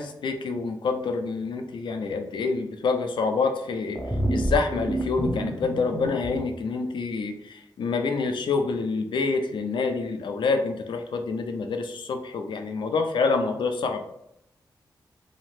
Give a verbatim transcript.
حاسس بيكِ ومقدّر إن أنتِ يعني قد إيه بتواجهي صعوبات في الزحمة اللي في يومِك، يعني بجد ربنا يعينِك إن أنتِ ما بين الشغل، للبيت، للنادي، للأولاد، أنتِ تروحي تودّي النادي المدارس الصبح، ويعني الموضوع فعلًا موضوع صعب.